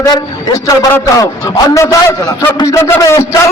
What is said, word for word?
stall বাড়াতে হোক, অন্যথায় চব্বিশ ঘন্টা স্টল